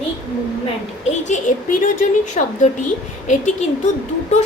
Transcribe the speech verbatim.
movement, এই যে এপিরোজেনিক শব্দটি, এটি কিন্তু দুটো